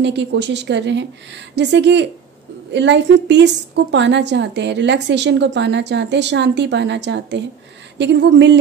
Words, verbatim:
करने की कोशिश कर रहे हैं, जैसे कि लाइफ में पीस को पाना चाहते हैं, रिलैक्सेशन को पाना चाहते हैं, शांति पाना चाहते हैं, लेकिन वो मिल